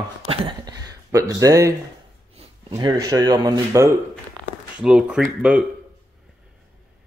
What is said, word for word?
But today, I'm here to show you all my new boat. It's a little creek boat.